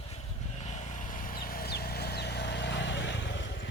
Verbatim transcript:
(no speech)